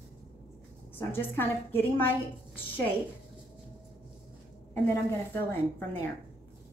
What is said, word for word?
So I'm just kind of getting my shape, and then I'm going to fill in from there.